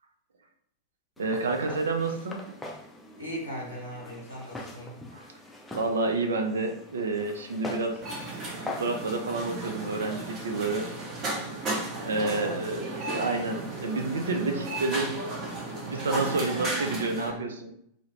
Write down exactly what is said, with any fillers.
Evet kanka selam, nasılsın? İyi kanka, ne yapayım? Vallahi iyi ben de. Ee, şimdi biraz fotoğraflara falan bakıyorum, öğrencilik yılları. Ee, aynen. Biz bitirdik. Bir sana sorayım, nasıl gidiyor, ne yapıyorsun?